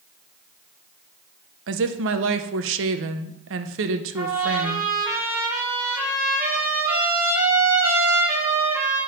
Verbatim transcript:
as if my life were shaven and fitted to a frame.